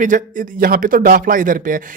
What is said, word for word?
पे, यहाँ पे तो डाफला इधर पे है,